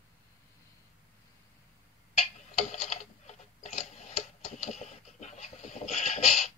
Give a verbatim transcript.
(no speech)